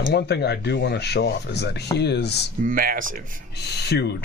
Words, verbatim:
One thing I do want to show off is that he is massive, huge.